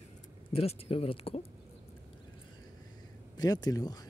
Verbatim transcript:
Здрасте, братко. Приятелю,